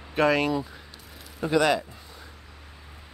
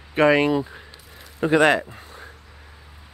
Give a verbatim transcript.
going, look at that.